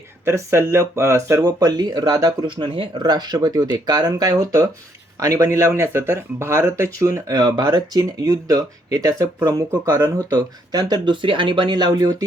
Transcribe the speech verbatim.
तर सल्ल सर्वपल्ली राधाकृष्णन हे राष्ट्रपती होते. कारण काय होतं आणीबाणी लावण्याचं, तर भारत चीन भारत चीन युद्ध हे त्याचं प्रमुख कारण होतं. त्यानंतर दुसरी आणीबाणी लावली होती